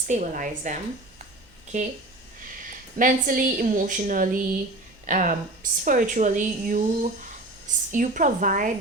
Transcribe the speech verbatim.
stabilize them. Okay, mentally, emotionally, um, spiritually, you you provide